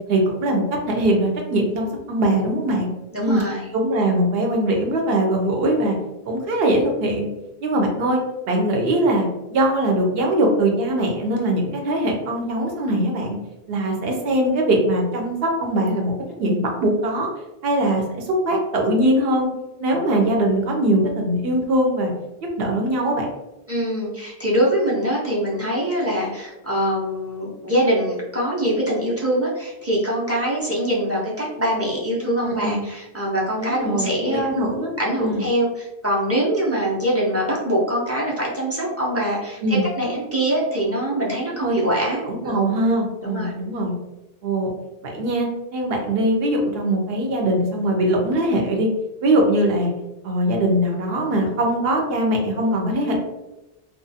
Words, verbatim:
Thì cũng là một cách thể hiện là trách nhiệm chăm sóc ông bà, đúng hông bạn? Đúng Ừm, rồi. đúng là một cái quan điểm rất là gần gũi và cũng khá là dễ thực hiện. Nhưng mà bạn ơi, bạn nghĩ là do là được giáo dục từ cha mẹ nên là những cái thế hệ con cháu sau này á bạn, là sẽ xem cái việc mà chăm sóc ông bà là một cái trách nhiệm bắt buộc có, hay là sẽ xuất phát tự nhiên hơn nếu mà gia đình có nhiều cái tình yêu thương và giúp đỡ lẫn nhau á bạn? Ừm, thì đối với mình á, thì mình thấy á là, ờm, gia đình có nhiều cái tình yêu thương á, thì con cái sẽ nhìn vào cái cách ba mẹ yêu thương ông bà, Ừm. ờ, và con Đúng cái cũng rồi, sẽ, sẽ bị ảnh hưởng á. ảnh hưởng Ừm. theo. Còn nếu như mà gia đình mà bắt buộc con cái là phải chăm sóc ông bà theo Ừm. cách này cách kia á, thì nó mình thấy nó không Hơi hiệu bị quả. cưỡng Ừm, cầu ha. đúng rồi. Ừm, đúng rồi. Ồ, vậy nha, theo bạn đi, ví dụ trong một cái gia đình xong rồi bị lủng thế hệ đi, ví dụ như là, ờ, gia đình nào đó mà không có cha mẹ, hông còn có thế hệ